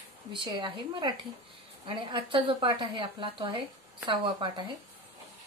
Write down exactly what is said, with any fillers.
विषय आहे मराठी. आणि आजचा जो पाठ आहे आपला तो आहे सहावा पाठ आहे.